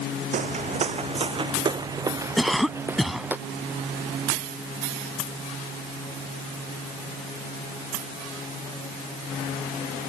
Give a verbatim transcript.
(no speech)